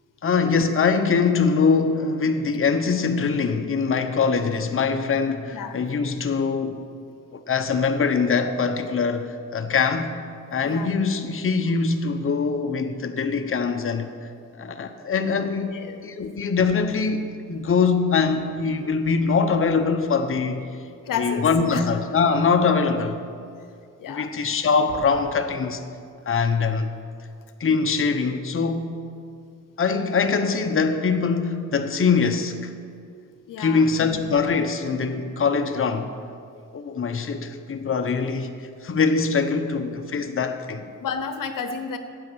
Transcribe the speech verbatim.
Ah, yes, I came to know with the N C C drilling in my college days. My friend uh, Yeah. used to, as a member in that particular uh, camp, and Yeah. used, he used to go with the Delhi camps, and uh, and, and he, he definitely goes, and he will be not available for the, the one Classes. month, also. Ah, not available Yeah. with his sharp round cuttings and um, clean shaving. So I, I can see that people, that seniors giving Yeah. such parades in the college ground. Oh my shit, people are really very struggle to face that thing. One of my cousins